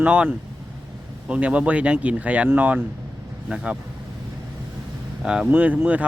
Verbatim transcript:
นอนพวกเนี้ยมันบ่เฮ็ดหยังกินขยันนอนนะครับอ่ามือมือ